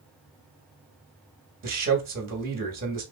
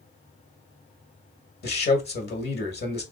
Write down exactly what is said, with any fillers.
the shouts of the leaders and the